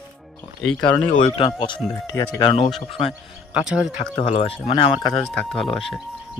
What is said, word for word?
এই কারণেই ও একটু আমার পছন্দের, ঠিক আছে, কারণ ও সবসময় কাছাকাছি থাকতে ভালোবাসে, মানে আমার কাছাকাছি থাকতে ভালোবাসে,